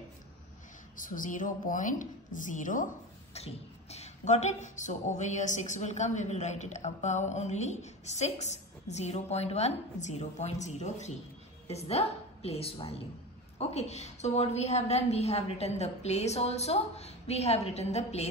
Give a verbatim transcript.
So zero point zero three. Got it? So over here six will come. We will write it above only. six, zero point one, zero point zero three is the place value. Okay. So what we have done? We have written the place also. We have written the place.